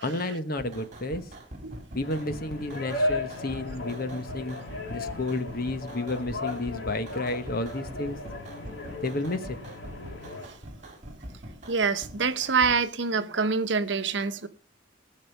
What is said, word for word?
Online is not a good place. We were missing these natural scene, we were missing this cold breeze, we were missing these bike rides, all these things. They will miss it. Yes, that's why I think upcoming generations